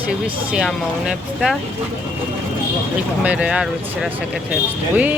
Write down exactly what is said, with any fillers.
ვის სიამოვნებს და იქ მე არ ვიცი რა საკეთებს.